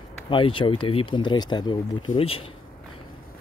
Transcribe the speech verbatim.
Aici, uite, vii între astea două buturugi.